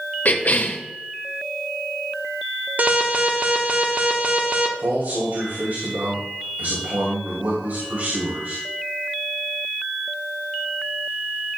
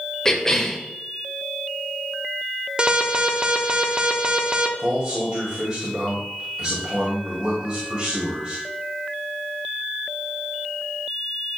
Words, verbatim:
All soldier faced about is upon relentless pursuers.